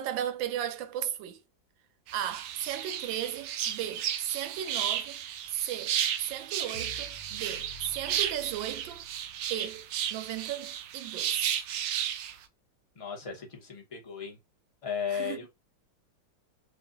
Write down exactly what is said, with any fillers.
a tabela periódica possui? A. cento e treze, B. cento e nove, C. cento e oito, D. cento e dezoito, E. noventa e dois. Nossa, essa aqui você me pegou, hein? É, eu,